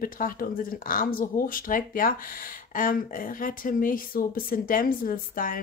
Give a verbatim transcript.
betrachte und sie den Arm so hoch streckt, ja, ähm, rette mich, so ein bisschen Damsel-Style